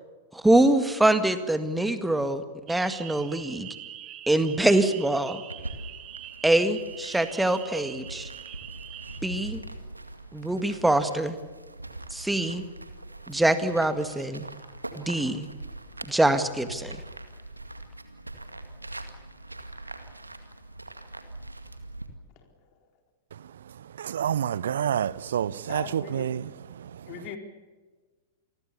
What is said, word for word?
Who funded the Negro National League in baseball? A. Chattel Page, B. Ruby Foster, C. Jackie Robinson, D. Josh Gibson. Oh my God! So Satchel Paige.